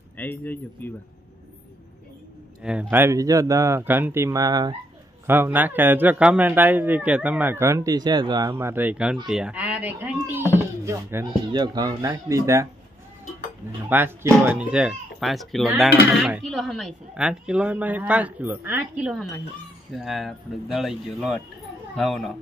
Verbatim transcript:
ấy vô kia ભાઈ બીજો ઘંટીમાં ઘઉં નાખે જો કમેન્ટ આવી હતી કે તમારે ઘંટી છે જો અમારે ઘંટી આ ઘંટી ઘંટી જો ઘઉં નાખી દીધા પાંચ કિલો ની છે પાંચ કિલો દાણા હમાય કિલો હમાય છે આઠ કિલો હમાય પાંચ કિલો આઠ કિલો હમાય આપણો દળાઈ ગયો લોટ ઘઉંનો